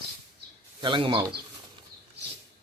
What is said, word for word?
கிழங்கு மாவு.